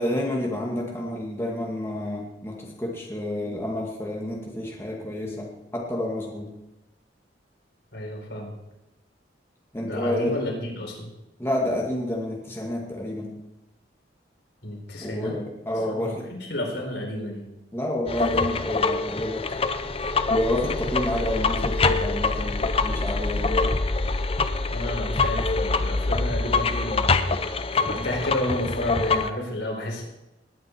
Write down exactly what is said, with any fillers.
دايما يبقى عندك أمل، دايما ما, ما تفقدش الأمل في إن أنت تعيش حياة كويسة حتى لو مظلوم. ايوه فاهم. أنت ده بقى قديم ولا إيه؟ جديد اصلا؟ لا ده قديم، ده من التسعينات تقريبا. من و... التسعينات؟ آه بس ما واخد. بحبش الافلام القديمه دي. لا والله جامد أوي هيعجبك. وواخد تقييم عالي أوي، الناس بتحبه عامة، مش عادية يعني. لا انا مش عارف، الافلام القديمه دي برتاح كده وانا بتفرج عليها، عارف اللي هو بحس